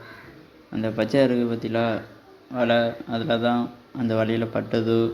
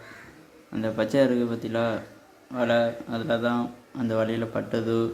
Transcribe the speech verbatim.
அந்த பச்சை இருக்குது பார்த்தீங்களா வலை, அதில் தான் அந்த வலையில் பட்டது